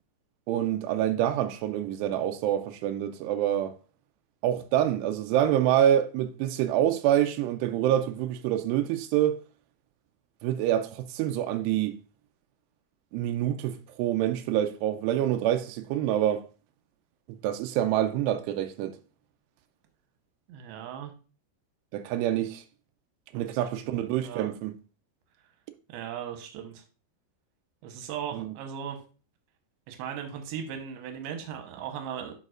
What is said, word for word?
und allein daran schon irgendwie seine Ausdauer verschwendet. Aber auch dann, also sagen wir mal, mit bisschen Ausweichen und der Gorilla tut wirklich nur das Nötigste, wird er ja trotzdem so an die Minute pro Mensch vielleicht brauchen. Vielleicht auch nur dreißig Sekunden, aber das ist ja mal hundert gerechnet. Ja, Der kann ja nicht eine knappe Stunde ja, durchkämpfen. ja, das stimmt. Das ist auch, Hm. also, ich meine, im Prinzip, wenn, wenn die Menschen auch einmal